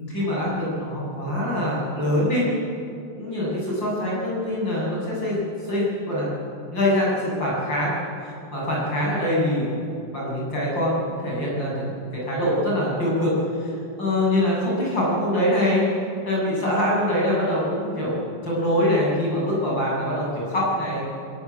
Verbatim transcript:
Khi mà áp lực nó quá là lớn đi, cũng như là cái sự so sánh đương nhiên nà nó sẽ xây xây gọi là, gây ra cái sự phản kháng. Mà phản kháng ở đây thì bằng những cái con thể hiện ra những cái thái độ rất là tiêu cực, ờ, như là không thích học môn đấy này, hay là bị sợ hãi môn đấy là bắt đầu cũng, kiểu, chống đối này, khi mà bước vào bàn là bắt đầu, kiểu, khóc này.